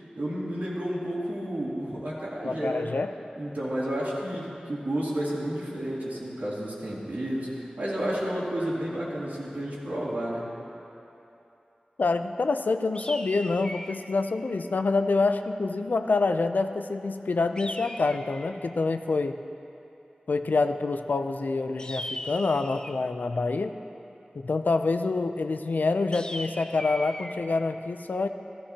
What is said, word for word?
Eu me lembrou um pouco a acarajé. Então, mas eu acho que, que o gosto vai ser muito diferente, assim, por causa dos temperos. Mas eu acho que é uma coisa bem bacana, assim, pra gente provar, né? Cara, que interessante, eu não sabia, não. Vou pesquisar sobre isso. Na verdade, eu acho que, inclusive, o acarajé deve ter sido inspirado nesse acará, então, né? Porque também foi, foi criado pelos povos de origem africana, lá, no, lá na Bahia. Então, talvez o, eles vieram, já tinham esse acará lá, quando chegaram aqui, só